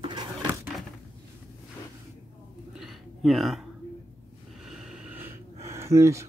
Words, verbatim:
Yeah. This